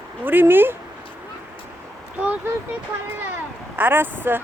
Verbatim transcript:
우리미? 저 수식할래. 알았어.